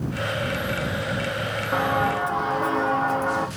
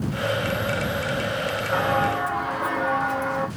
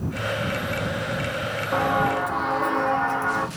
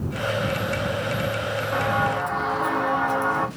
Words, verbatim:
(no speech)